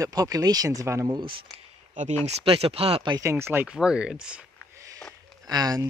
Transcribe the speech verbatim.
that populations of animals are being split apart by things like roads, and